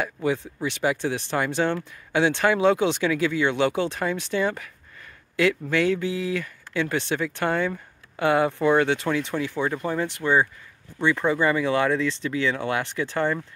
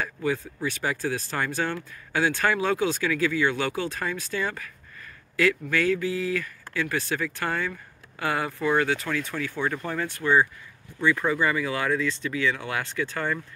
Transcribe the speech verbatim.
with respect to this time zone. And then time local is going to give you your local timestamp. It may be in Pacific time uh, for the twenty twenty-four deployments. We're reprogramming a lot of these to be in Alaska time.